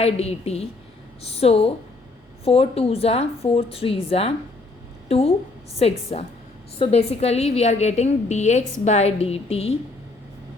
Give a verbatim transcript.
by dt. So four twos are, four threes are, two six are. So basically we are getting dx by dt